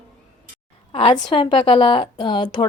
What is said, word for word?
आज स्वयंपाकाला थोडा